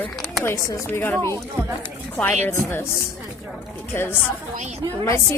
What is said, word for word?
places, we gotta be quieter than this, because we might see